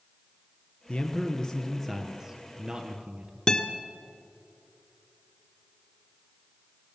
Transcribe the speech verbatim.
The Emperor listened in silence, not looking at him.